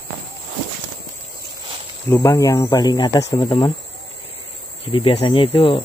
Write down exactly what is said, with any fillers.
lubang yang paling atas teman-teman. Jadi biasanya itu